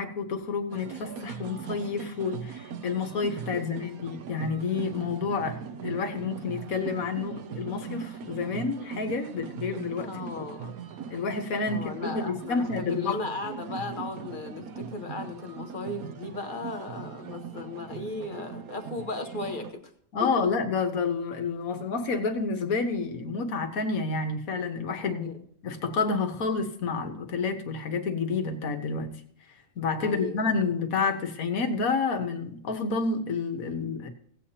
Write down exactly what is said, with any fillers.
وتخرج ونتفسح ونصيف، والمصايف بتاعت زمان دي يعني دي موضوع الواحد ممكن يتكلم عنه. المصيف زمان حاجة غير دلوقتي، اه الواحد فعلا اه كان بيقدر لا يستمتع بالبحر. خلينا قاعدة بقى نقعد نفتكر قعدة المصايف دي بقى، بس ما ايه افو بقى شوية كده. اه لا ده ده المص- المصيف ده بالنسبة لي متعة تانية يعني، فعلا الواحد افتقدها خالص مع الأوتيلات والحاجات الجديدة بتاعت دلوقتي. بعتبر حقيقي. الزمن بتاع التسعينات ده من أفضل ال- ال-